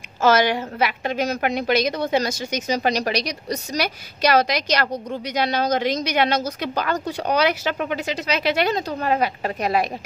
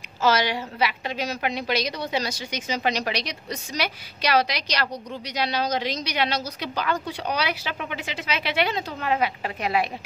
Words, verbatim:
और वेक्टर भी हमें पढ़नी पड़ेगी, तो वो सेमेस्टर सिक्स में पढ़नी पड़ेगी। तो उसमें क्या होता है कि आपको ग्रुप भी जानना होगा, रिंग भी जानना होगा, उसके बाद कुछ और एक्स्ट्रा प्रॉपर्टी सेटिस्फाई कर जाएगा ना, तो हमारा वेक्टर कहलाएगा।